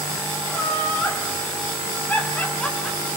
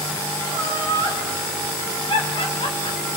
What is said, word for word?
(no speech)